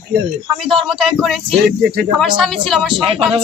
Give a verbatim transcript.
আমি ধর্ম ত্যাগ করেছি, আমার স্বামী ছিল, আমার সন্তান